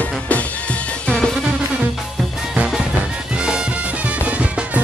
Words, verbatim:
(no speech)